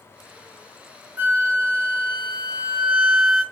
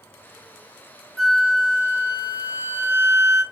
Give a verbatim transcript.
(no speech)